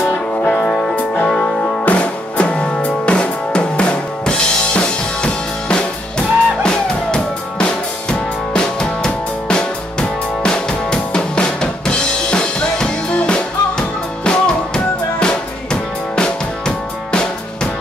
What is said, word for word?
(no speech)